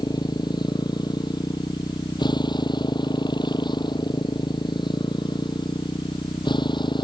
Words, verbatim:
(no speech)